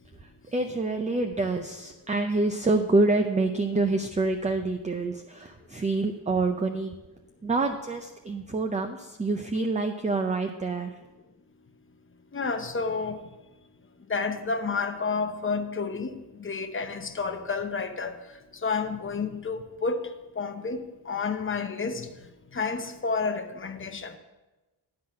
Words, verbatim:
It really does, and he's so good at making the historical details feel organic, not just info dumps. You feel like you're right there. Yeah, so that's the mark of a truly great and historical writer. So I'm going to put Pompey on my list. Thanks for a recommendation.